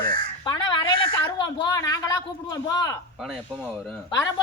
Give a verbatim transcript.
பணம் வரையில தருவோம் போ, நாங்களா கூப்பிடுவோம் போ. பணம் எப்பமா வரும்? வர